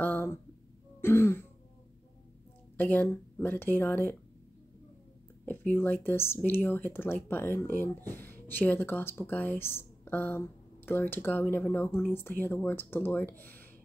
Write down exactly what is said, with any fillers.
Um, again, meditate on it. If you like this video, hit the like button and share the gospel, guys. Um, glory to God. We never know who needs to hear the words of the Lord.